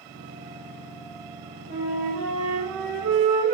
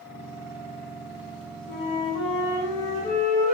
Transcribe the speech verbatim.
(no speech)